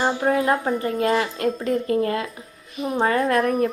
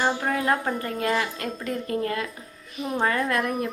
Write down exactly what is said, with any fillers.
அப்புறம் என்ன பண்ணுறீங்க, எப்படி இருக்கீங்க? மழை வேறு இங்கே